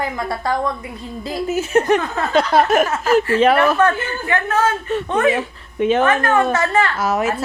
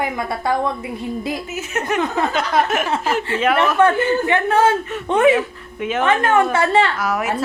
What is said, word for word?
ay matatawag ding hindi. Kuya, dapat ganon. Uy, kuya, ano ang tana?